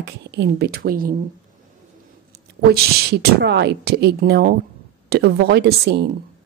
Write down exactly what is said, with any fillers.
in between, which she tried to ignore to avoid a scene.